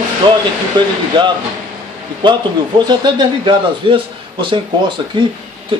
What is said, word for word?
choque aqui com ele ligado. De quatro mil volts, até desligado. Às vezes você encosta aqui,